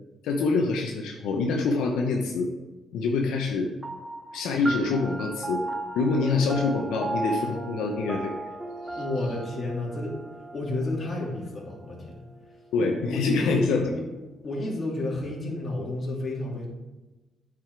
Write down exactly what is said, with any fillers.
在做任何事情的时候，一旦触发了关键词，你就会开始下意识的说广告词。如果你想销售广告，你得付更高的订阅费。我的天哪，这个我觉得这个太有意思了，我的天！对，你去看一下这个。我一直都觉得黑镜脑洞是非常非常